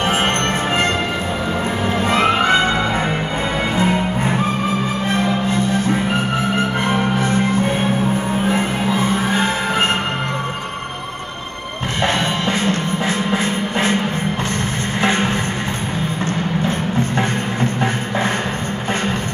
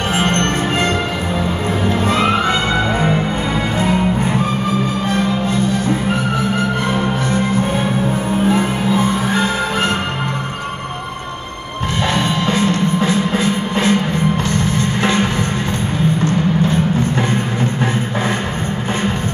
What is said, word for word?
(no speech)